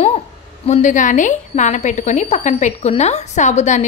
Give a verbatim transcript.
ముందుగానే నానబెట్టుకొని పక్కన పెట్టుకున్న సాబుదాన్ని